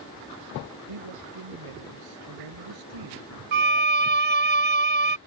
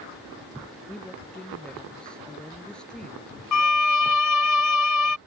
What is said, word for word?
He was King Midas, then the Steve.